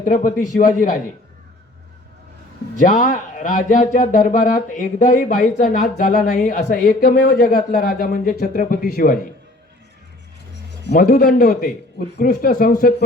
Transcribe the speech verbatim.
छत्रपती शिवाजीराजे ज्या राजाच्या दरबारात एकदाही बाईचा नाच झाला नाही असा एकमेव जगातला राजा म्हणजे छत्रपती शिवाजी. मधुदंड होते, उत्कृष्ट संसद